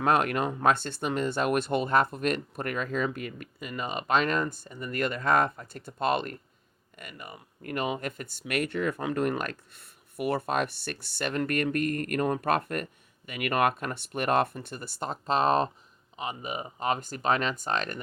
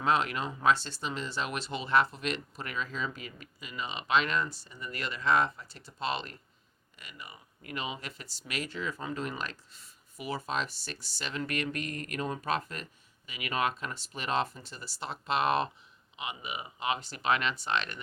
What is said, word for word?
I'm out, you know. My system is I always hold half of it, put it right here in, B, in uh, Binance, and then the other half I take to Poly. And, um, you know, if it's major, if I'm doing like four, five, six, seven B N B, you know, in profit, then, you know, I kind of split off into the stockpile on the, obviously, Binance side, and then